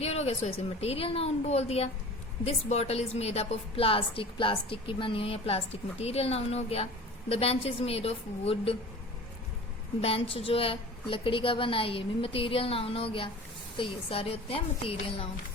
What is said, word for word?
हो गया, सो ऐसे मटेरियल नाउन बोल दिया। This bottle is made up of plastic, plastic की बनी हुई है, प्लास्टिक मटेरियल नाउन हो गया। The bench is made of would, bench जो है लकड़ी का बना है, ये भी मटेरियल नाउन हो गया। तो ये सारे होते हैं मटेरियल नाउन।